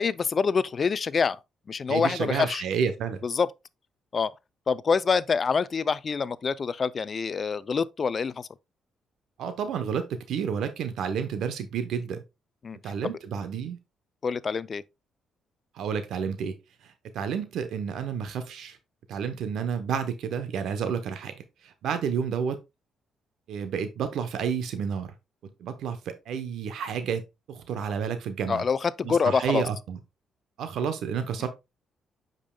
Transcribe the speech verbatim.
خايف بس برضه بيدخل، هي دي الشجاعة، مش إن هي هو دي واحد ما الشجاعة بيخافش. الحقيقية فعلًا. بالضبط، آه. طب كويس بقى أنت عملت إيه بقى احكِ لي لمّا طلعت ودخلت يعني إيه آآ غلطت والّا إيه اللي حصل؟ آه طبعًا غلطت كتير، ولكن اتعلمت درس كبير جدًا. إمم. طب اتعلمت بعديه قُل لي اتعلمت إيه؟ هاقول لك اتعلمت إيه، اتعلمت إن أنا ما اخافش، اتعلمت إن أنا بعد كده يعني عايز أقول لك على حاجة، بعد اليوم دوّة آآ بقيت باطلع في أي seminar، كنت باطلع في أي حاجة تخطر على بالك في آه، الجامعة، لو خدت الجرأة بقى مسرحية خلاص. أطلع. آه خلاص لإن أنا إمم. كسرت